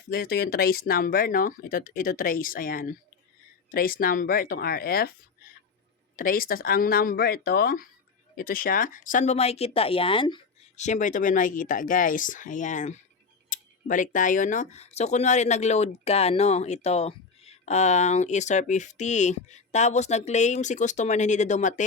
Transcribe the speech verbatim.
ito yung trace number, no? Ito, ito trace, ayan. Trace number, itong R F. Trace, tas ang number, ito. Ito siya. Saan ba makikita yan? Siyempre, ito ba makikita, guys? Ayan. Balik tayo, no? So, kunwari, nag-load ka, no? Ito. Ang um, E S R fifty. Tapos, nag-claim si customer na hindi na dumating.